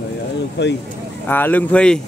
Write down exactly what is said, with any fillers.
Lương Phi. À, Lương Phi.